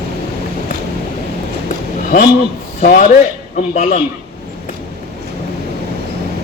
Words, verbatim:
हम सारे अंबाला में